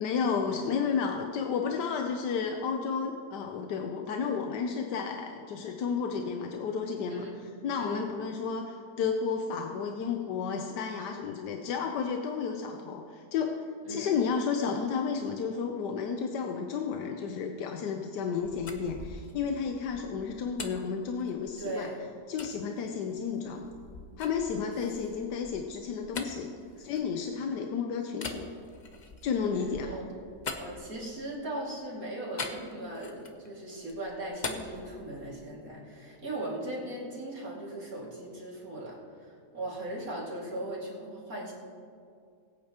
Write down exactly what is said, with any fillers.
没有，没有没有没有，就我不知道，就是欧洲，呃，我对我反正我们是在就是中部这边嘛，就欧洲这边嘛。嗯那我们不论说德国、法国、英国、西班牙什么之类，只要过去都会有小偷。就其实你嗯要说小偷他为什么，就是说我们就在我们中国人就是表现的比较明显一点，因为他一看说我们是中国人，我们中国人有个习惯，对，就喜欢带现金，你知道吗？他们喜欢带现金，带一些值钱的东西，所以你是他们的一个目标群体，就能理解了。我我其实倒是没有那么就是习惯带现金出门了，现在，因为我们这边经常就是手机支付了，我很少就是说会去换